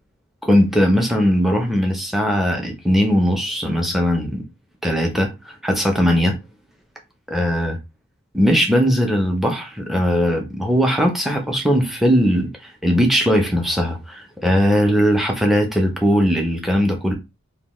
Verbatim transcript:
كنت مثلا بروح من الساعة اتنين ونص مثلا، تلاتة حتى الساعة تمانية. آه مش بنزل البحر. آه هو حلاوة الساحل أصلا في ال- البيتش لايف نفسها. آه الحفلات، البول، الكلام ده كله.